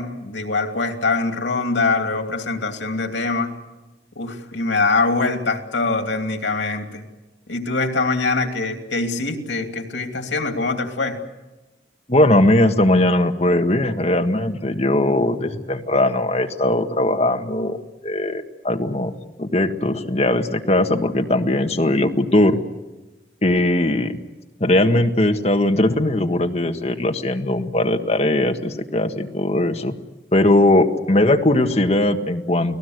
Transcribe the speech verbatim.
De igual pues estaba en ronda, luego presentación de temas. Uf, y me daba vueltas todo técnicamente. ¿Y tú esta mañana qué, qué hiciste? ¿Qué estuviste haciendo? ¿Cómo te fue? Bueno, a mí esta mañana me fue bien, realmente. Yo desde temprano he estado trabajando eh, algunos proyectos ya desde casa porque también soy locutor y realmente he estado entretenido, por así decirlo, haciendo un par de tareas desde casa y todo eso. Pero me da curiosidad en cuanto